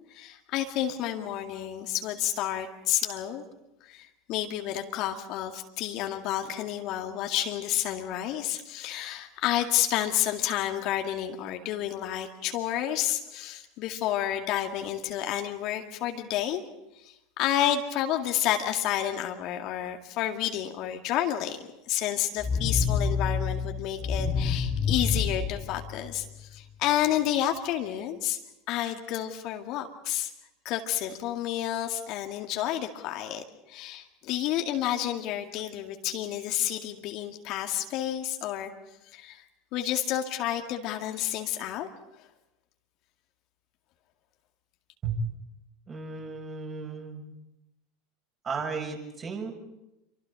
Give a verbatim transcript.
I think my mornings would start slow, maybe with a cup of tea on a balcony while watching the sunrise. I'd spend some time gardening or doing like chores before diving into any work for the day. I'd probably set aside an hour or for reading or journaling since the peaceful environment would make it easier to focus. And in the afternoons, I'd go for walks, cook simple meals, and enjoy the quiet. Do you imagine your daily routine in the city being fast paced, or would you still try to balance things out? Mm, I think